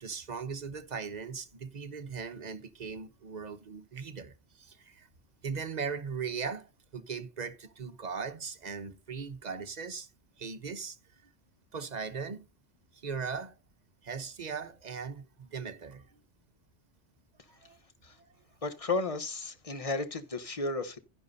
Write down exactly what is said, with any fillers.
The strongest of the Titans defeated him and became world leader. He then married Rhea, who gave birth to two gods and three goddesses: Hades, Poseidon, Hera, Hestia, and Demeter. But Cronus inherited the fear of